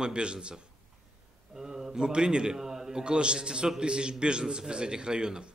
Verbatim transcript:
беженцев. Мы приняли около шестисот тысяч беженцев из этих районов.